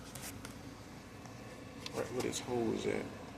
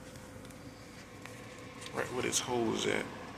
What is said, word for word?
Right where this hole is at.